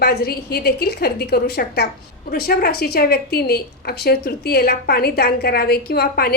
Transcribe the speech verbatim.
बाजरी ही देखील खरेदी करू शकता। वृषभ राशीच्या व्यक्तीने अक्षय तृतीयेला पाणी दान करावे किंवा पाणी